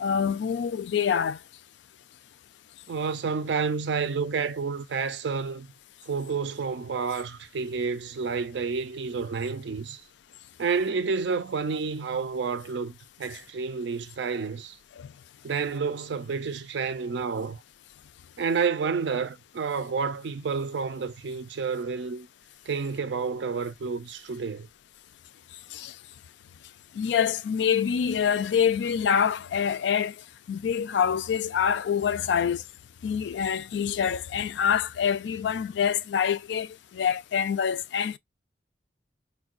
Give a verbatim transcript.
uh, who they are. Uh, sometimes I look at old-fashioned photos from past decades like the eighties or nineties, and it is a funny how what looked extremely stylish then looks a bit strange now. And I wonder uh, what people from the future will think about our clothes today. Yes, maybe uh, they will laugh a- at big houses are oversized t- uh, t-shirts and ask everyone dress like a rectangles and